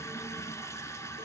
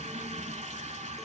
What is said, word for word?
(no speech)